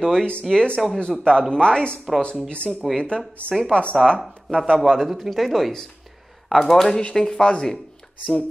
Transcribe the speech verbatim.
dois, e esse é o resultado mais próximo de cinquenta, sem passar na tabuada do trinta e dois. Agora a gente tem que fazer